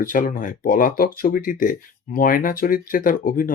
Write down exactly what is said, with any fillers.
পরিচালনায় পলাতক ছবিটিতে ময়না চরিত্রে তার অভিনয়